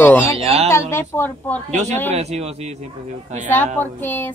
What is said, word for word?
Él, él tal vez por... Porque yo siempre yo, he sido así, siempre he sido callado. Quizás porque